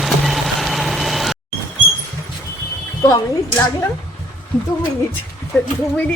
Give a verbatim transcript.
ক মিনিট লাগলো? দু মিনিট দু মিনিট